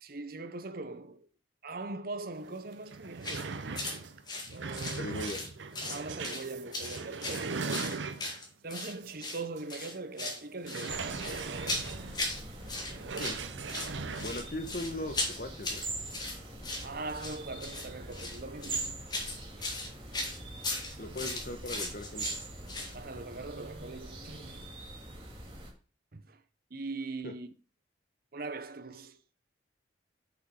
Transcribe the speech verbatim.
Sí, sí me he puesto a preguntar. Ah, un possum, cosa más que Cebolla. Ah, una cebolla, me parece. Demasiado chistosos, imagínate que la picas y te... Bueno, aquí son los tecuaches, ¿no? Ah, son los tacones también, pero es lo mismo. Lo puedes usar para golpear gente. Ajá, los agarras con la cola y... Y... un avestruz.